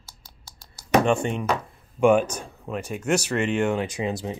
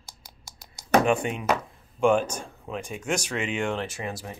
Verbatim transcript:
nothing. But when I take this radio and I transmit